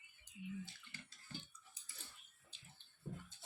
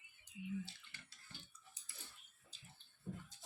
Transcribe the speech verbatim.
Mm.